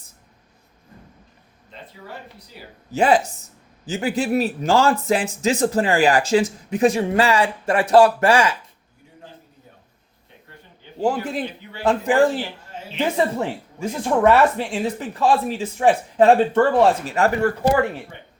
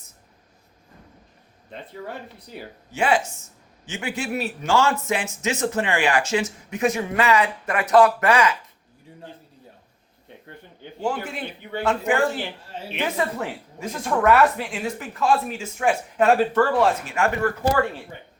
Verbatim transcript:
That's your right if you see her. Yes. You've been giving me nonsense disciplinary actions because you're mad that I talk back. You do not need to yell. Okay, Christian, if well, you I'm do, getting if you unfairly again, disciplined. This is harassment, and it's been causing me distress, and I've been verbalizing it, and I've been recording it. Right.